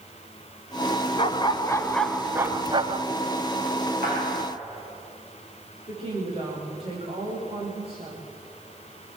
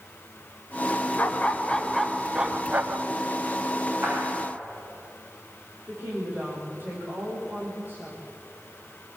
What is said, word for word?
The kingdom will take all the parts of stuff